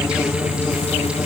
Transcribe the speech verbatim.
(no speech)